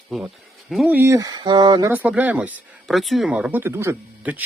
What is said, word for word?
От. Ну і е, не розслабляємось, працюємо, роботи дуже